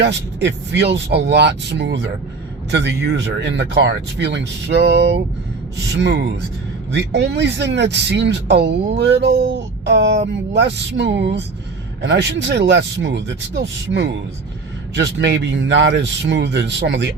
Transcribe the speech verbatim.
just, it feels a lot smoother to the user in the car. It's feeling so smooth. The only thing that seems a little um, less smooth, and I shouldn't say less smooth, it's still smooth, just maybe not as smooth as some of the